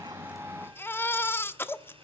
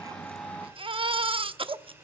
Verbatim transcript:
(no speech)